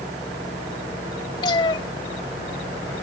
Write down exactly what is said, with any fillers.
(no speech)